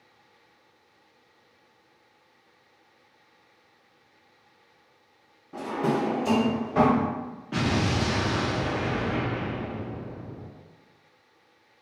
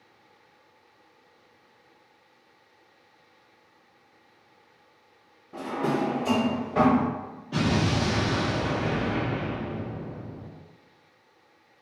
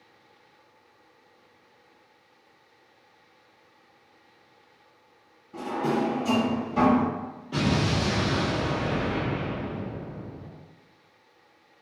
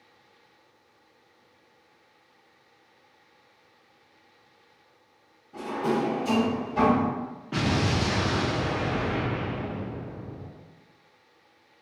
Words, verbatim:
(no speech)